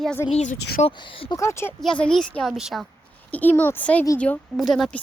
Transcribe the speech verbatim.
Я залізу чи що. Ну, коротше, я заліз, я обіцяв. І іменно це відео буде на